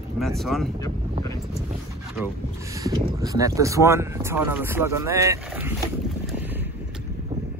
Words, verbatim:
Net's on? Yep, got him. Cool. Let's net this one, tie another slug on there.